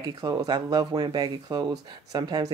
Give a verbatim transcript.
baggy clothes. I love wearing baggy clothes. Sometimes